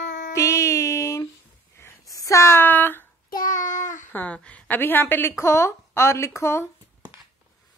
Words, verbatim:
तीन, सा। हाँ, अब यहाँ पे लिखो और लिखो।